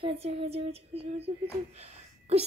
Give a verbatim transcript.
Kaçıyor, kaçıyor, kaçıyor, kaçıyor, kaçıyor.